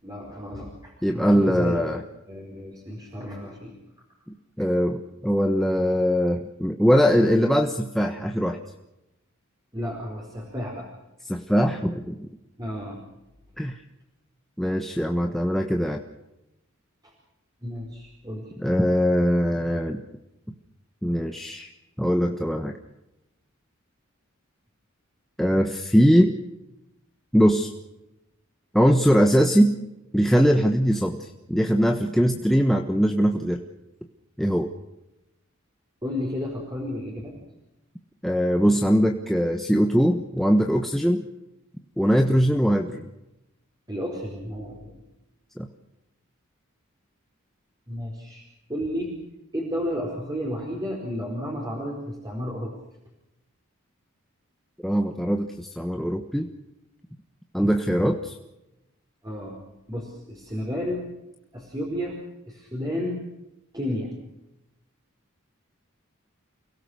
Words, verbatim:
لا آه لا. يبقى ال عامل زي آه، سين شر ماشي. آه، ولا ولا اللي بعد السفاح آخر واحد. لا هو السفاح بقى. السفاح. اه. ماشي، أما هتعملها كده يعني. ماشي قول لي. آه، ماشي هقول لك طبعا حاجة. آه، في بص، عنصر أساسي بيخلي الحديد يصدي، دي خدناها في الكيمستري ما كناش بناخد غيرها. إيه هو؟ قول لي كده فكرني بالإجابات. آه، بص عندك سي او اتنين وعندك أكسجين ونيتروجين وهيدروجين. الأكسجين هو. صح. ماشي قول لي. ايه الدولة الأفريقية الوحيدة اللي عمرها ما تعرضت لاستعمار أوروبي؟ اه، ما تعرضت للاستعمار الأوروبي. عندك خيارات؟ اه بص، السنغال، اثيوبيا، السودان، كينيا.